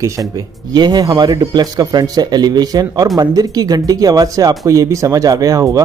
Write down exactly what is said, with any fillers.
Location पे। ये है हमारे डुप्लेक्स का फ्रंट से एलिवेशन और मंदिर की घंटी की आवाज से आपको ये भी समझ आ गया होगा